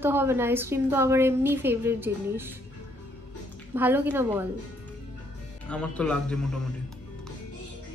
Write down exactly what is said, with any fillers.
তো হবে না, আইসক্রিম তো আমার এমনি ফেভারিট জিনিস। ভালো কিনা বল? আমার তো লাগছে মোটামুটি।